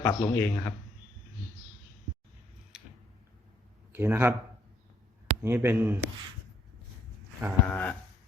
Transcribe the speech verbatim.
ปรับลงเองครับโอเคนะครับนี่เป็นอ่า